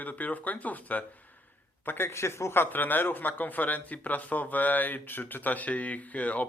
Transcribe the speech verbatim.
dopiero w końcówce. Tak jak się słucha trenerów na konferencji prasowej, czy czyta się ich